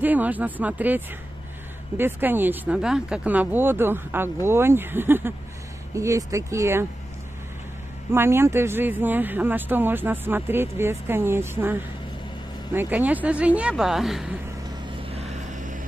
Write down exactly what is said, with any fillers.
Здесь можно смотреть бесконечно, да, как на воду, огонь. Есть такие моменты в жизни, на что можно смотреть бесконечно. Ну и, конечно же, небо.